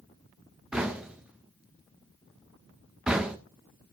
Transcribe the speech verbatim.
(no speech)